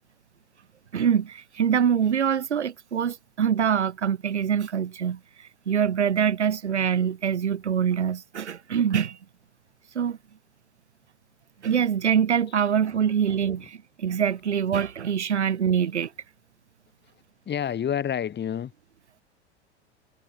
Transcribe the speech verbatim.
And the movie also exposed the comparison culture. Your brother does well, as you told us. So, yes, gentle, powerful healing, exactly what Ishan needed. Yeah, you are right, you know.